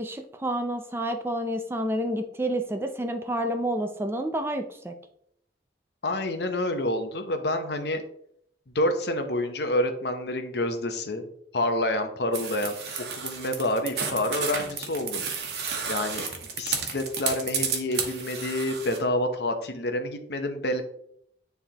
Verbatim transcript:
Düşük puana sahip olan insanların gittiği lisede senin parlama olasılığın daha yüksek. Aynen öyle oldu ve ben hani dört sene boyunca öğretmenlerin gözdesi, parlayan, parıldayan, okulun medarı, iftiharı öğrencisi oldum. Yani bisikletler mi hediye edilmedi, bedava tatillere mi gitmedim, bel